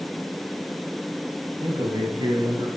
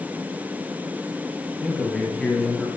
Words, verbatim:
Muito bem, aqui,